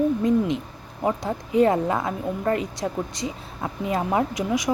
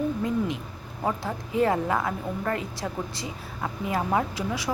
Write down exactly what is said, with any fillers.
মিন্নি, অর্থাৎ হে আল্লাহ, আমি ওমরার ইচ্ছা করছি, আপনি আমার জন্য